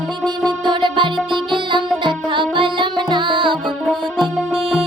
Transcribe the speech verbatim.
(no speech)